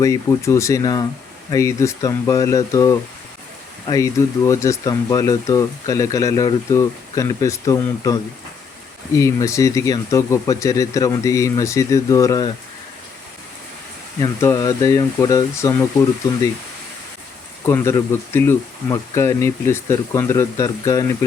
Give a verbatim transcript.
వైపు చూసిన ఐదు స్తంభాలతో ఐదు ధ్వజ స్తంభాలతో కలకలలాడుతూ కనిపిస్తూ ఉంటుంది. ఈ మసీదుకి ఎంతో గొప్ప చరిత్ర ఉంది. ఈ మసీదు ద్వారా ఎంతో ఆదాయం కూడా సమకూరుతుంది. కొందరు భక్తులు మక్కా అని పిలుస్తారు, కొందరు దర్గా అని పిలుస్తారు.